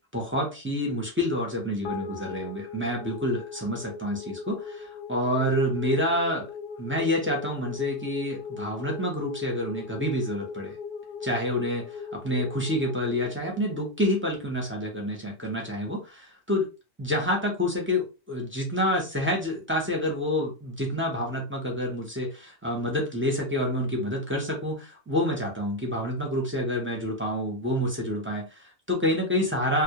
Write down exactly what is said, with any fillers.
बहुत ही मुश्किल दौर से अपने जीवन में गुज़र रहे होंगे। मैं बिल्कुल समझ सकता हूँ इस चीज़ को और मेरा मैं ये चाहता हूँ मन से कि भावनात्मक रूप से अगर उन्हें कभी भी ज़रूरत पड़े, चाहे उन्हें अपने खुशी के पल या चाहे अपने दुःख के ही पल क्यों ना साझा करने चाहे करना चाहें वो, तो जहाँ तक हो सके अ, जितना सहजता से अगर वो जितना भावनात्मक अगर मुझसे अ, मदद ले सके और मैं उनकी मदद कर सकूँ, वो मैं चाहता हूँ कि भावनात्मक रूप से अगर मैं जुड़ पाऊँ, वो मुझसे जुड़ पाएँ। तो कहीं न कहीं सहारा